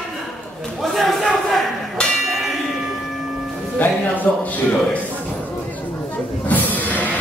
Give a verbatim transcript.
ラインアウト終了です。